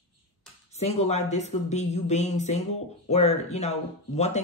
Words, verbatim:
Single life, this could be you being single, or, you know, one thing